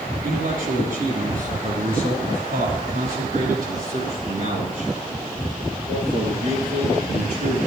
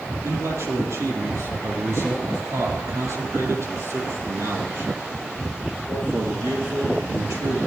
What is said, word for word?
Intellectual achievements are the result of thought concentrated to search for knowledge. Both are the vehicle and true